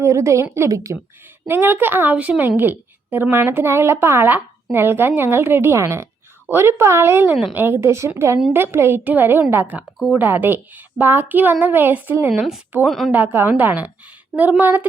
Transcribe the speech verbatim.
വെറുതെയും ലഭിക്കും. നിങ്ങൾക്ക് ആവശ്യമെങ്കിൽ നിർമ്മാണത്തിനായുള്ള പാള നൽകാൻ ഞങ്ങൾ റെഡിയാണ്. ഒരു പാളയിൽ നിന്നും ഏകദേശം രണ്ട് പ്ലേറ്റ് വരെ ഉണ്ടാക്കാം. കൂടാതെ ബാക്കി വന്ന വേസ്റ്റിൽ നിന്നും സ്പൂൺ ഉണ്ടാക്കാവുന്നതാണ്. നിർമ്മാണത്തിന്